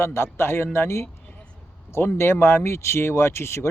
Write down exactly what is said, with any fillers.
낫다 하였나니 곧 내 마음이 지혜와 지식을